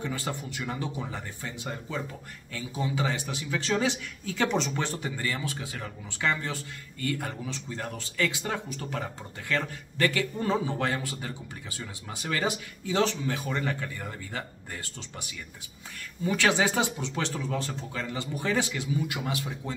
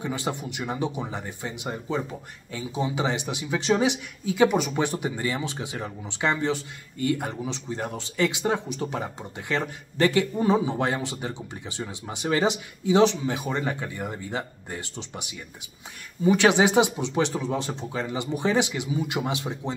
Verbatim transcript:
que no está funcionando con la defensa del cuerpo en contra de estas infecciones y que por supuesto tendríamos que hacer algunos cambios y algunos cuidados extra justo para proteger de que uno, no vayamos a tener complicaciones más severas y dos, mejore la calidad de vida de estos pacientes. Muchas de estas por supuesto nos vamos a enfocar en las mujeres, que es mucho más frecuente